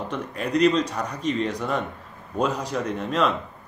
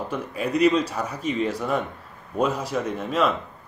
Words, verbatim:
어떤 애드립을 잘 하기 위해서는 뭘 하셔야 되냐면